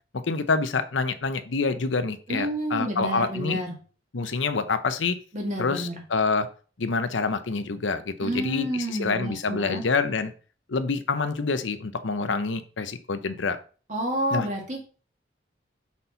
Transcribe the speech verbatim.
Mungkin kita bisa nanya-nanya dia juga nih kayak, eee, Mmm, "Kalau bener alat ini bener. fungsinya buat apa sih? Bener Terus, bener. eee, gimana cara makainya juga?" Gitu. Jadi di sisi Mmm, lain bisa baiklah. belajar dan lebih aman juga sih untuk mengurangi resiko cedera. Oh, Nah berarti